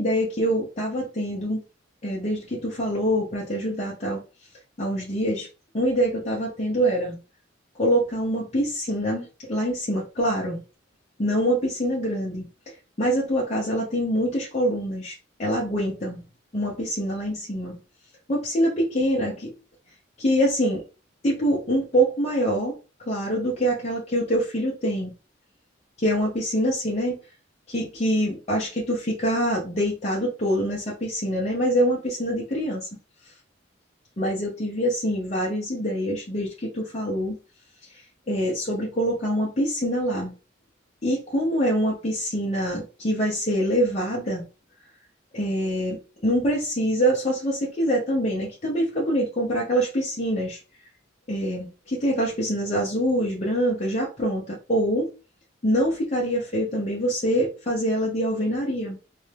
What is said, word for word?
ideia que eu tava tendo, é, desde que tu falou para te ajudar tal, há uns dias, uma ideia que eu tava tendo era colocar uma piscina lá em cima. Claro, não uma piscina grande, mas a tua casa ela tem muitas colunas, ela aguenta uma piscina lá em cima. Uma piscina pequena, que, que assim, tipo um pouco maior, claro, do que aquela que o teu filho tem, que é uma piscina assim, né? Que, que acho que tu fica deitado todo nessa piscina, né? Mas é uma piscina de criança. Mas eu tive, assim, várias ideias, desde que tu falou, é, sobre colocar uma piscina lá. E como é uma piscina que vai ser elevada, é, não precisa, só se você quiser também, né? Que também fica bonito comprar aquelas piscinas, é, que tem aquelas piscinas azuis, brancas, já pronta. Ou não ficaria feio também você fazer ela de alvenaria.